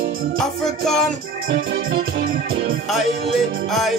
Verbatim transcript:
African, I live, I